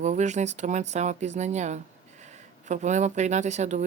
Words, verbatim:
Дивовижний інструмент самопізнання. Пропонуємо приєднатися до